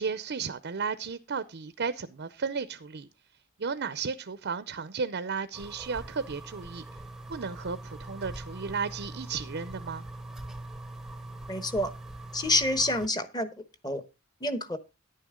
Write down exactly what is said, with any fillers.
些碎小的垃圾到底该怎么分类处理？有哪些厨房常见的垃圾需要特别注意，不能和普通的厨余垃圾一起扔的吗？没错，其实像小块骨头、硬壳